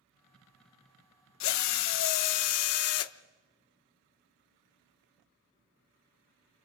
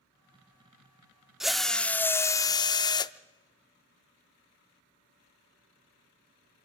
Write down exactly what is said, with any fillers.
(no speech)